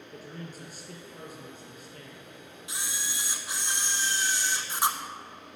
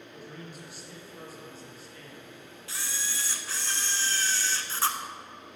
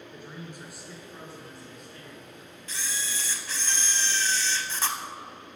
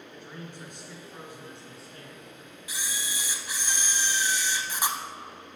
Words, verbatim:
Greens are stiff frozen as they stand.